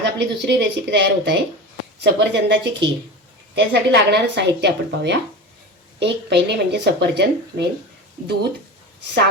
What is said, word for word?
आपली दुसरी रेसिपी तयार होत आहे, सफरचंदाची खीर. त्यासाठी लागणारं साहित्य आपण पाहूया. एक पहिले म्हणजे सफरचंद मेन, दूध, साखर.